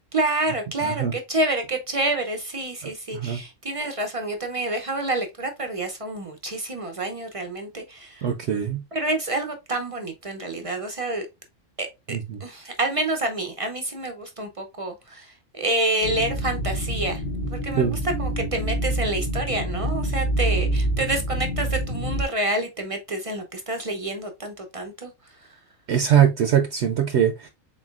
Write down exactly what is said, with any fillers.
Claro, claro, Ajá, qué chévere, qué chévere. Sí, sí, sí. ajá. Tienes razón. Yo también he dejado la lectura, pero ya son muchísimos años realmente. Ok. Pero es algo tan bonito en realidad. O sea, eh, eh, Ujú. al menos a mí, a mí sí me gusta un poco eh, leer fantasía, porque me Sí, gusta como que te metes en la historia, ¿no? O sea, te, te desconectas de tu mundo real y te metes en lo que estás leyendo tanto, tanto. exacto, exacto. Siento que